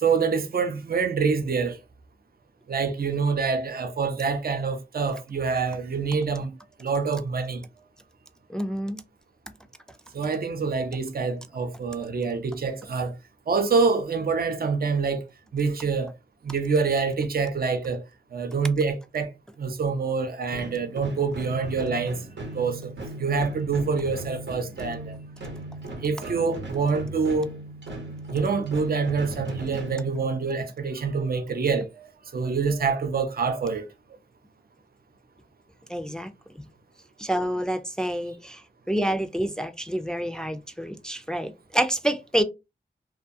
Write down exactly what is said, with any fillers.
So the disappointment is there. Like you know that uh, for that kind of stuff you have you need a lot of money. Mm-hmm. So I think so like these kinds of uh, reality checks are also important sometimes, like which uh, give you a reality check, like uh, uh, don't be expect so more, and uh, don't go beyond your lines, because you have to do for yourself first. And uh, if you want to you know do that kind of stuff, you- when you want your expectation to make real, so you just have to work hard for it. Exactly. So let's say reality is actually very hard to reach, right? Expectation